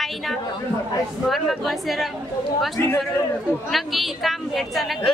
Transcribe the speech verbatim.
घरमा बसेर बस्नु पर्यो, न केही काम भेट्छ न